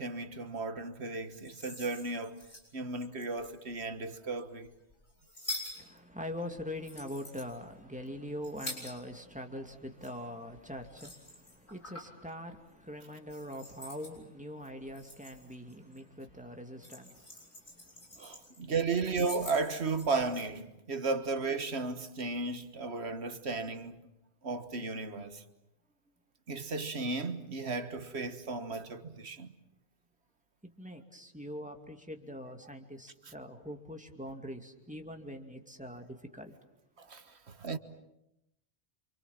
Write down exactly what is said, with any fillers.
alchemy to modern physics. It's a journey of human curiosity and discovery. I was reading about uh, Galileo and uh, his struggles with the church. It's a stark reminder of how new ideas can be met with uh, resistance. Galileo, a true pioneer, his observations changed our understanding of the universe. It's a shame he had to face so much opposition. It makes you appreciate the scientists uh, who push boundaries even when it's uh, difficult. I